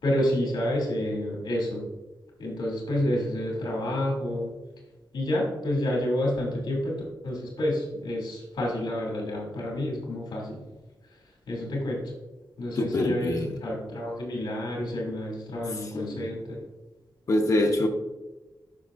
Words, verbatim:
Pero sí, ¿sabes? Eh, eso. Entonces, pues ese es el trabajo. Y ya, pues ya llevo bastante tiempo, entonces pues es fácil, la verdad, ya para mí es como fácil. Eso te cuento. No sé si Súper ya habías bien. escuchado un trabajo similar o si alguna vez has trabajado en un call Sí. center. Pues de hecho,